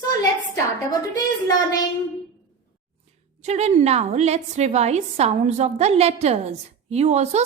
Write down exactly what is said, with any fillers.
So let's start our today's learning. Children, now let's revise sounds of the letters. You also